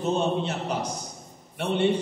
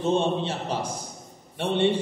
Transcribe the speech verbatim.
a minha paz. Não lhes